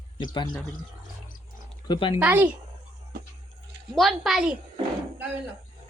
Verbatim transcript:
ये पानी डाल दे कोई पानी पानी बहुत पानी